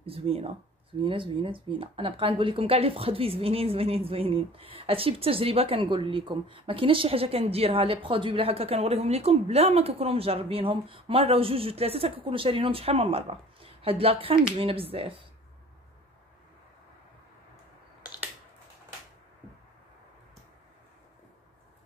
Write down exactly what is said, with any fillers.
زوينه زوينه زوينه زوينه. انا بقى نقول لكم كاع لي برودوي زوينين زوينين زوينين. هادشي بالتجربه كنقول لكم، ما كايناش شي حاجه كنديرها لي برودوي بلا هكا كنوريهم لكم بلا ما كنكونوا مجربينهم مره وجوج وثلاثه، كنكونوا شارينهم شحال من مره. هاد لا كريم زوينه بزاف.